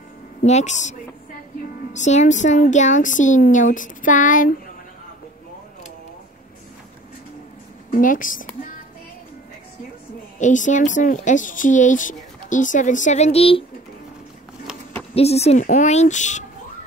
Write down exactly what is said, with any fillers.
Next, Samsung Galaxy Note five. Next, a Samsung S G H E seven seventy. This is in orange.